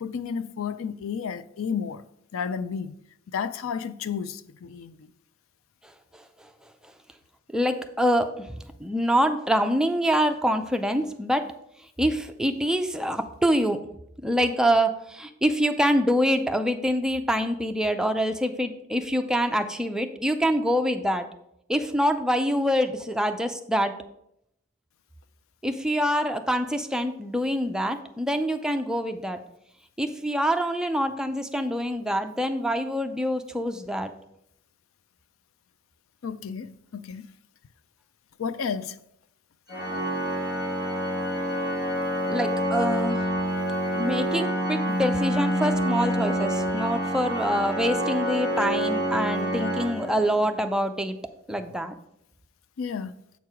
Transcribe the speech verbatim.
putting in effort in A, A more rather than B. That's how I should choose between A and B. Like uh, not drowning your confidence, but if it is up to you, like uh, if you can do it within the time period, or else if it if you can achieve it, you can go with that. If not, why you would suggest that? If you are consistent doing that, then you can go with that. If you are only not consistent doing that, then why would you choose that? Okay, okay. What else? Like uh, making quick decision for small choices, not for uh, wasting the time and thinking a lot about it, like that. Yeah.